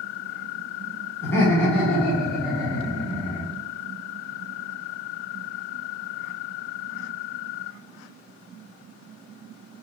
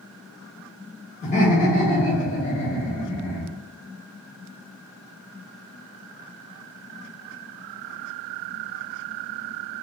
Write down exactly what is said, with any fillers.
(no speech)